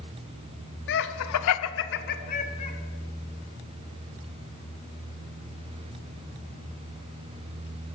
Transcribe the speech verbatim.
(no speech)